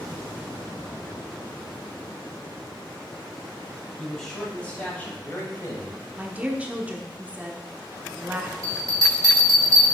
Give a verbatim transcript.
He was short in stature, very thin. My dear children, he said, laugh.